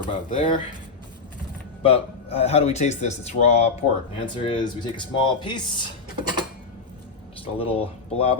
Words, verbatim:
About there. But uh, how do we taste this? It's raw pork. The answer is we take a small piece, just a little blob